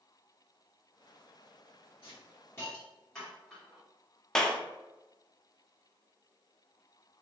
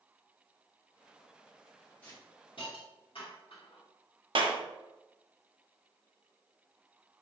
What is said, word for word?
(no speech)